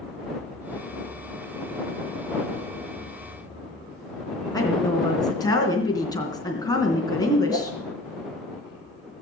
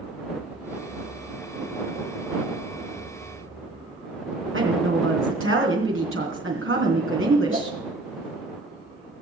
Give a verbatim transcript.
I don't know all of his Italian, but he talks uncommonly good English.